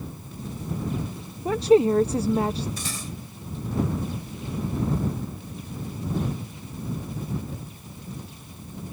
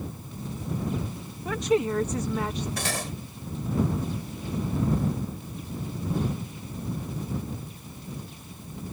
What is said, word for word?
Don't you hear? It's His Majesty.